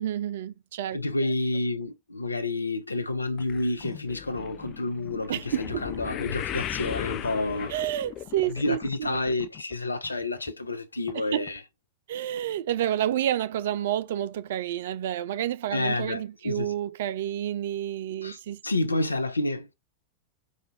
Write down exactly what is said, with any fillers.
Mh-mh-mh. Tutti Certo, certo. quei, magari, telecomandi Wii che finiscono contro il muro perché stai giocando a delle competizioni un po' Sì, di sì, sì. rapidità e ti si slaccia il laccetto protettivo e È vero, la Wii è una cosa molto, molto carina, è vero. Magari ne faranno Eh ancora beh, di sì, sì, sì. più carini, sì, sì, Sì, poi sì. sai alla fine